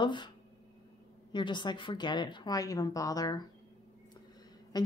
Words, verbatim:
You're just like, forget it. Why even bother?